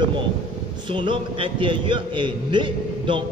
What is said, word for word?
Son homme intérieur est né dans